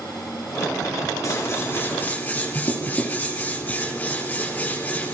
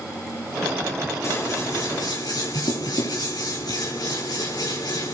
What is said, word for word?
(no speech)